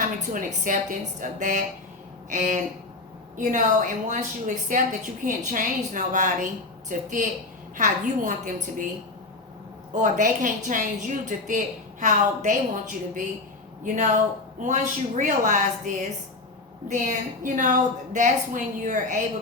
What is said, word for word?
coming to an acceptance of that. And, you know, and once you accept that you can't change nobody to fit how you want them to be, or they can't change you to fit how they want you to be, you know, once you realize this, then, you know, that's when you're able